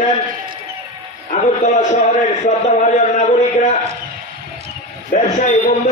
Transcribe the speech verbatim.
আগরতলা শহরের শ্রদ্ধাভাজন নাগরিকরা, ব্যবসায়ী বন্ধু